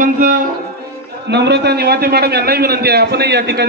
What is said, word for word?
नम्रता निवाते madam यांनाही विनंती आहे आपणही या ठिकाणी